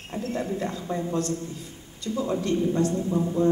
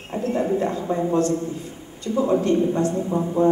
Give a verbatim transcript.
Ada tak ada akhbar yang positif? Cuba audit lepas ni puan-puan